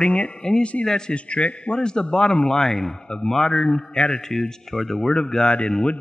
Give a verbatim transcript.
it, and you see that's his trick. What is the bottom line of modern attitudes toward the Word of God in wood